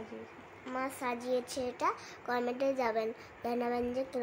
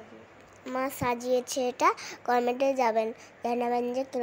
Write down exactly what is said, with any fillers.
মা সাজিয়েছে এটা কমেন্টে যাবেন জানাবেন যে